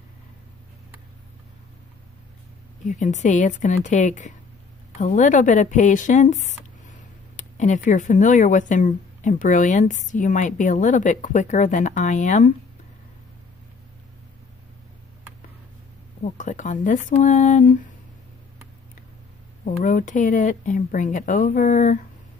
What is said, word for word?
You can see it's going to take a little bit of patience, and if you're familiar with em Embrilliance, you might be a little bit quicker than I am. We'll click on this one, we'll rotate it and bring it over.